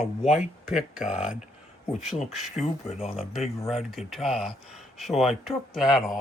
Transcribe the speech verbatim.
a white pickguard, which looks stupid on a big red guitar, so I took that off.